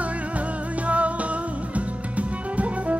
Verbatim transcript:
yağır.